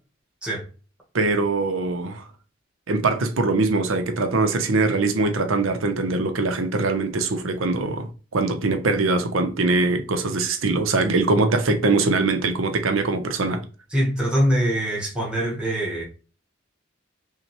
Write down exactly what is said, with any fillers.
Sí, pero en parte es por lo mismo, o sea, de que tratan de hacer cine de realismo y tratan de darte a entender lo que la gente realmente sufre cuando, cuando tiene pérdidas o cuando tiene cosas de ese estilo, o sea, el cómo te afecta emocionalmente, el cómo te cambia como persona. sí, tratan de exponer eh,